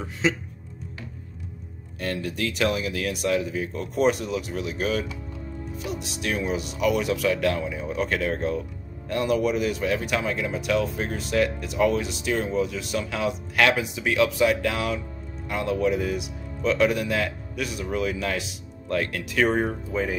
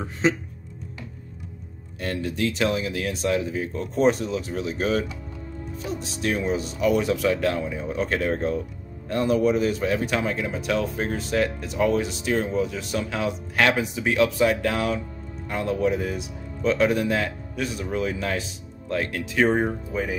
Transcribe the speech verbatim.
And the detailing of the inside of the vehicle, of course, it looks really good. I feel like the steering wheel is always upside down when they okay, there we go. I don't know what it is, but every time I get a Mattel figure set, it's always a steering wheel just somehow happens to be upside down. I don't know what it is, but other than that, this is a really nice like interior, the way they